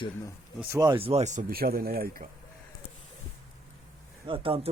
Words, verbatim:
No, no słaź, złaź sobie, siadaj na jajka. A tamto